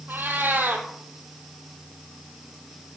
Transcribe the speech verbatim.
(no speech)